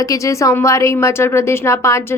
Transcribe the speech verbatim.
કે જે સોમવારે હિમાચલ પ્રદેશના પાંચ